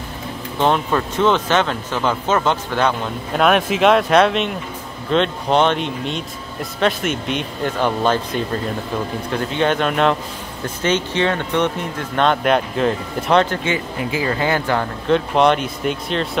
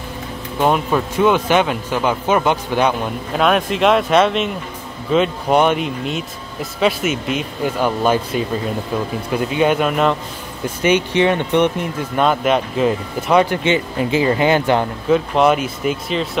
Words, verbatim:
Going for two oh seven, so about four bucks for that one. And honestly guys, having good quality meat, especially beef, is a lifesaver here in the Philippines. Because if you guys don't know, the steak here in the Philippines is not that good. It's hard to get and get your hands on good quality steaks here. So